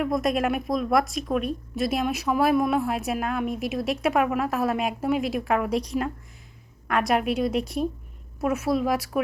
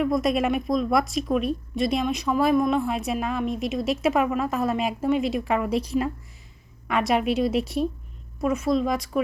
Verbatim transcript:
বলতে গেলে আমি ফুল ওয়াচই করি। যদি আমার সময় মনে হয় যে না আমি ভিডিও দেখতে পারবো না, তাহলে আমি একদমই ভিডিও কারো দেখি না। আর যার ভিডিও দেখি পুরো ফুল ওয়াচ করি।